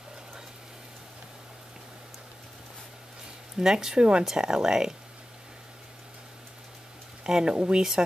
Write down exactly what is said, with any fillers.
Next we went to L A and we saw